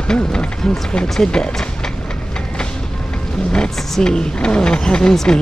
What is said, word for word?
Oh, thanks for the tidbit. Let's see. Oh, heavens me.